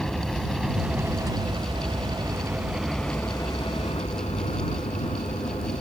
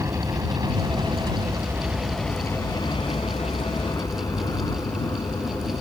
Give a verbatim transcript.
(no speech)